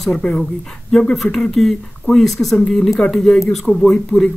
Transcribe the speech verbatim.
सौ रुपये होगी। जबकि फिटर की कोई इस किस्म की नहीं काटी जाएगी, उसको वही पूरी